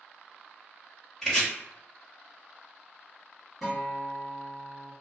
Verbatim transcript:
(no speech)